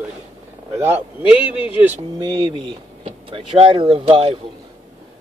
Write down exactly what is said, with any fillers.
I thought maybe, just maybe, if I try to revive them,